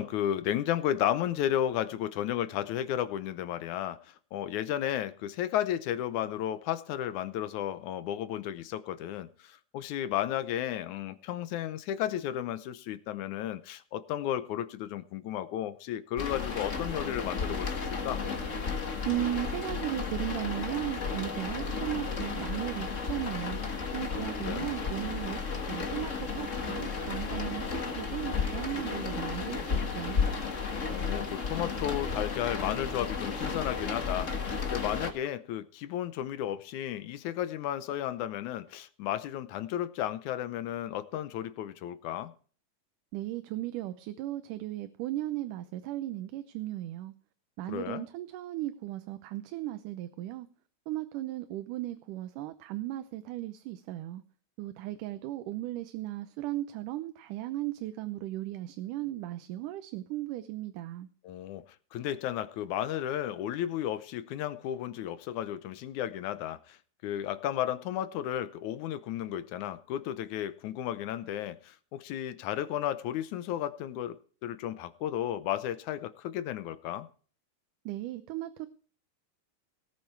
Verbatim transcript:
그 냉장고에 남은 재료 가지고 저녁을 자주 해결하고 있는데 말이야. 어 예전에 그 세 가지 재료만으로 파스타를 만들어서 어 먹어 본 적이 있었거든. 혹시 만약에 음 평생 세 가지 재료만 쓸 수 있다면은 어떤 걸 고를지도 좀 궁금하고 혹시 그걸 가지고 어떤 요리를 만들어 볼 수 있을까? 음 세 가지를 고른다면요. 감자, 토마토, 마늘이 추천해요. 어 그래? 그리고요 오븐에 네 토마토 소스, 달걀, 뭐 토마토, 달걀, 마늘 조합이 좀 신선하긴 하다. 근데 만약에 그 기본 조미료 없이 이 세 가지만 써야 한다면은 맛이 좀 단조롭지 않게 하려면은 어떤 조리법이 좋을까? 네, 조미료 없이도 재료의 본연의 맛을 살리는 게 중요해요. 마늘은 그래? 천천히 구워서 감칠맛을 내고요. 토마토는 오븐에 구워서 단맛을 살릴 수 있어요. 또 달걀도 오믈렛이나 수란처럼 다양한 질감으로 요리하시면 맛이 훨씬 풍부해집니다. 어 근데 있잖아 그 마늘을 올리브유 없이 그냥 구워 본 적이 없어 가지고 좀 신기하긴 하다. 그 아까 말한 토마토를 그 오븐에 굽는 거 있잖아. 그것도 되게 궁금하긴 한데 혹시 자르거나 조리 순서 같은 것들을 좀 바꿔도 맛의 차이가 크게 되는 걸까? 네, 토마토